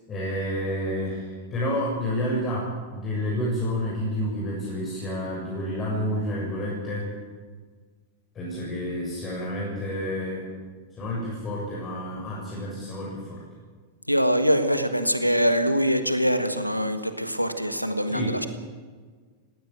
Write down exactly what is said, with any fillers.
Eh, però devo dire la verità, delle due zone Kid Yugi penso che sia di quelli là nuovi, tra virgolette, penso che sia veramente, se non il più forte, ma anzi penso sia quello più forte. Io, io invece penso che lui e Julier sono i due più forti che stanno giocando. Sì,